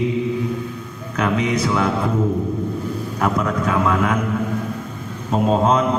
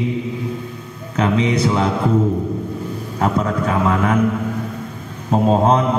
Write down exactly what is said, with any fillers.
Kami selaku aparat keamanan memohon